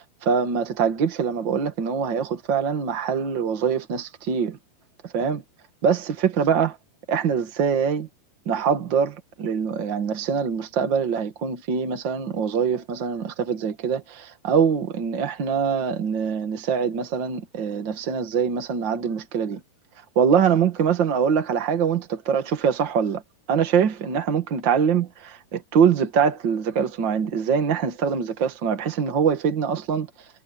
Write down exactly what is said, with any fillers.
فما تتعجبش لما بقولك ان هو هياخد فعلا محل وظائف ناس كتير. انت فاهم؟ بس الفكرة بقى احنا ازاي نحضر لل... يعني نفسنا للمستقبل اللي هيكون فيه مثلا وظائف مثلا اختفت زي كده، او ان احنا ن... نساعد مثلا آه، نفسنا ازاي مثلا نعدي المشكلة دي. والله انا ممكن مثلا اقول لك على حاجة وانت تقترح تشوف هي صح ولا لا. انا شايف ان احنا ممكن نتعلم التولز بتاعة الذكاء الاصطناعي، ازاي ان احنا نستخدم الذكاء الاصطناعي بحيث ان هو يفيدنا اصلا